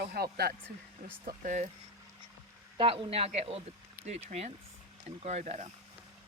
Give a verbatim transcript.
I'll help that to stop the, that will now get all the nutrients and grow better.